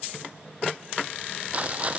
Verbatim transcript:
(no speech)